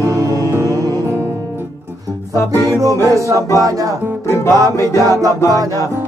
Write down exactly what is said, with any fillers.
Θα πίνουμε σαμπάνια πριν πάμε για τα μπάνια.